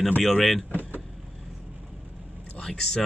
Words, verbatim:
number you're in, like so.